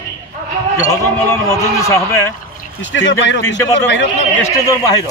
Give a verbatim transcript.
যে হজম মৌলানা মদনী সাহেবে তিনটে বাজার স্টেজের বাহির